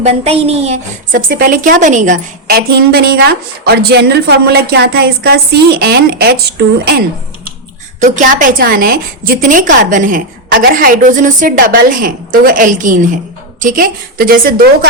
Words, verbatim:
बनता ही नहीं है। सबसे पहले क्या बनेगा, एथेन बनेगा, और जनरल फॉर्मूला क्या था इसका, C N H two N. तो क्या पहचान है, जितने कार्बन है अगर हाइड्रोजन उससे डबल है तो वो एल्कीन है, ठीक है। तो जैसे दो